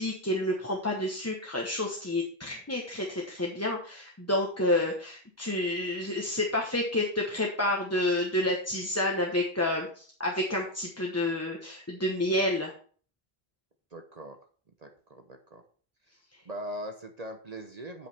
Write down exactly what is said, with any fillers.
qu'elle ne prend pas de sucre, chose qui est très, très, très, très bien. Donc, euh, tu, c'est parfait qu'elle te prépare de, de la tisane avec, euh, avec un petit peu de, de miel. D'accord, d'accord, d'accord. Bah, c'était un plaisir.